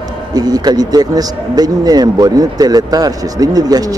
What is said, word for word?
Οι καλλιτέχνες δεν είναι εμπόροι, είναι τελετάρχες, δεν είναι διασκευαστές.